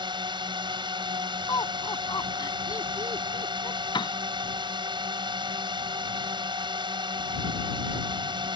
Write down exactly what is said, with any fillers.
(no speech)